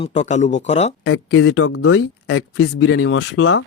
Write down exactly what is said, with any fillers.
টক আলু বকরা, এক কেজি টক দই, এক পিস বিরিয়ানি মশলা,